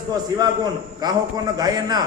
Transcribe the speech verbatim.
શિવાગુણ કાહોકોન ગાયનના